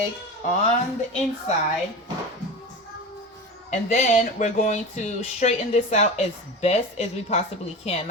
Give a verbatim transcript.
on the inside, and then we're going to straighten this out as best as we possibly can.